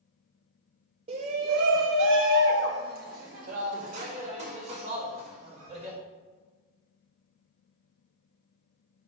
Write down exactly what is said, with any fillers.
Terakhir ini sesuatu. Pergi.